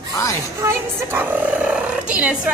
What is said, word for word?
Hi. Hi, Mister Cardenas, right?